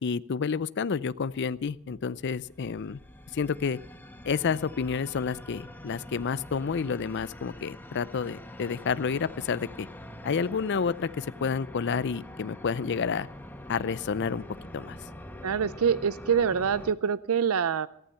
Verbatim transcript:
y tú vele buscando, yo confío en ti. Entonces, em, siento que esas opiniones son las que las que más tomo y lo demás como que trato de de dejarlo ir, a pesar de que hay alguna u otra que se puedan colar y que me puedan llegar a a resonar un poquito más. Claro, es que es que de verdad yo creo que la